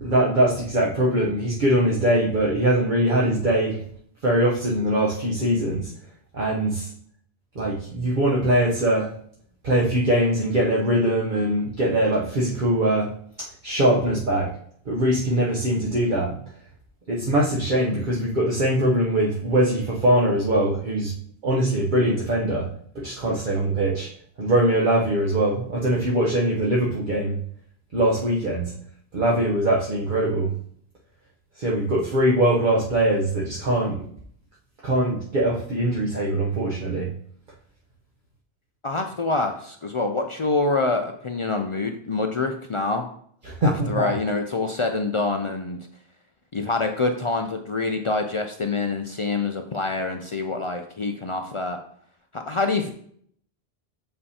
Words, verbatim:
that that's the exact problem. He's good on his day, but he hasn't really had his day very often in the last few seasons. And like, you want a player to play a few games and get their rhythm and get their like physical uh, sharpness back, but Reece can never seem to do that. It's a massive shame, because we've got the same problem with Wesley Fofana as well, who's honestly a brilliant defender, but just can't stay on the pitch. And Romeo Lavia as well. I don't know if you watched any of the Liverpool game last weekend, but Lavia was absolutely incredible. So yeah, we've got three world-class players that just can't can't get off the injury table, unfortunately. I have to ask as well, what's your uh, opinion on Mud- Mudryk now? After uh, you know, it's all said and done, and you've had a good time to really digest him in and see him as a player and see what like he can offer. How, how do you